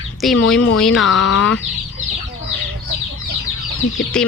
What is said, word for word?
ตีมุ้ยมุ้ยเนาะตี